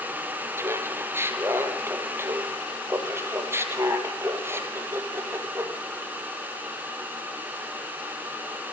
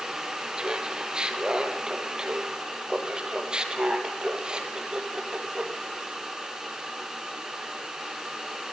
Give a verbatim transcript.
(no speech)